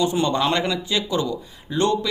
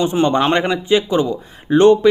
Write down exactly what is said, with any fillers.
অসম্ভাবনা আমরা এখানে চেক করব লো পে